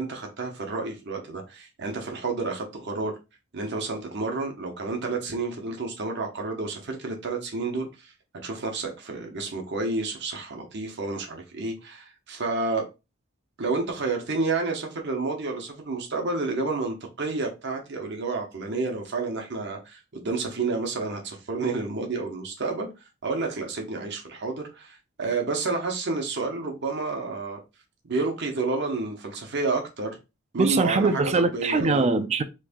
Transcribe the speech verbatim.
انت خدتها في الرأي في الوقت ده. يعني انت في الحاضر اخدت قرار ان انت مثلا تتمرن، لو كمان ثلاث سنين فضلت مستمر على القرار ده وسافرت للثلاث سنين دول هتشوف نفسك في جسم كويس وفي صحة لطيفة ومش عارف ايه. فلو انت خيرتني يعني اسافر للماضي ولا اسافر للمستقبل، الاجابة المنطقية بتاعتي او الاجابة العقلانية لو فعلا احنا قدام سفينة مثلا هتسفرني للماضي او المستقبل، اقول لك لا سيبني اعيش في الحاضر. آه، بس انا حاسس ان السؤال ربما آه، بيلقي ظلالا فلسفية اكتر بص، انا منه حابب حاجة اسالك طبيعية. حاجه بشكل